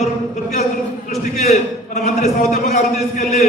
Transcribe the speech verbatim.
దృష్టికి మన మంత్రి సౌతమ్మ గారు తీసుకెళ్లి